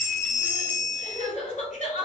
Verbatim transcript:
(no speech)